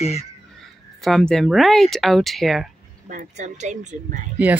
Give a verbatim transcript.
to farm them right out here. But sometimes we buy. Yeah,